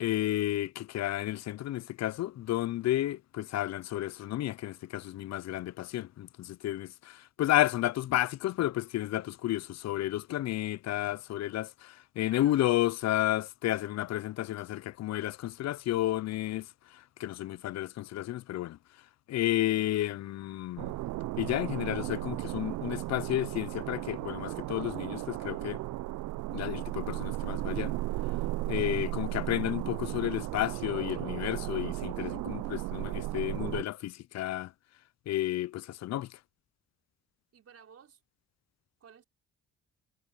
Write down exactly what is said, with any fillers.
eh, que queda en el centro en este caso, donde pues hablan sobre astronomía, que en este caso es mi más grande pasión. Entonces tienes, pues a ver, son datos básicos, pero pues tienes datos curiosos sobre los planetas, sobre las eh, nebulosas, te hacen una presentación acerca como de las constelaciones, que no soy muy fan de las constelaciones, pero bueno. Eh, mm, y ya en general, o sea, como que es un, un espacio de ciencia para que, bueno, más que todos los niños, pues creo que la- el tipo de personas que más vayan, eh, como que aprendan un poco sobre el espacio y el universo y se interesen como por este, num- este mundo de la física, eh, pues astronómica. ¿Y para vos, cuál es